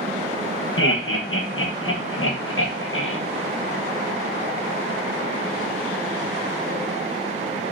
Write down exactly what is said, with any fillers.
(no speech)